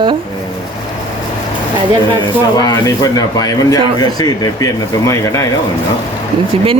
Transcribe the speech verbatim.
แต่ยันว่าเพราะว่านี่เพิ่นเอาไปมันยากจะซื้อแต่เปลี่ยนตัวใหม่ก็ได้แล้วเนาะสิเป็น